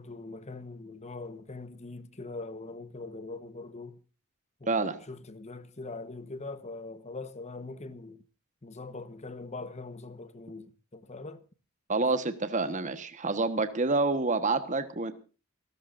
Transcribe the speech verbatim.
برضه مكان اللي هو مكان جديد كده وأنا ممكن أجربه برضه، فعلا. وشفت فيديوهات كتير عليه وكده، فخلاص تمام ممكن نظبط نكلم بعض كده ونظبط وننزل. اتفقنا؟ خلاص اتفقنا، ماشي، هظبط كده وابعت لك.